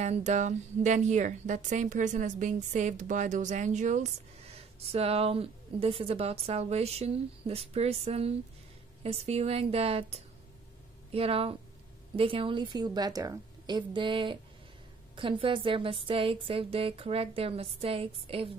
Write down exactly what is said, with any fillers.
And um, then here, that same person is being saved by those angels. So this is about salvation. This person is feeling that, you know, they can only feel better if they confess their mistakes, if they correct their mistakes, if